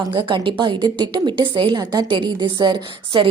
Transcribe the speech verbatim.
அங்க கண்டிப்பா இது திட்டமிட்டு செயலா தான் தெரியுது சார். சரி